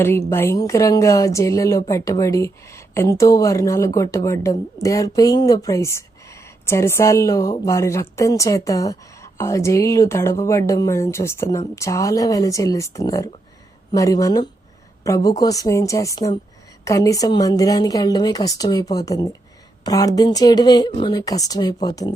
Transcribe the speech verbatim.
మరి భయంకరంగా జైళ్ళలో పెట్టబడి ఎంతో వారు నలగొట్టబడ్డం, they are paying the price. చెరసాల్లో వారి రక్తం చేత ఆ జైళ్ళు తడపబడ్డం మనం చూస్తున్నాం. చాలా వెల చెల్లిస్తున్నారు. మరి మనం ప్రభు కోసం ఏం చేస్తున్నాం? కనీసం మందిరానికి వెళ్ళడమే కష్టమైపోతుంది, ప్రార్థన చేయడమే మనకు కష్టమైపోతుంది.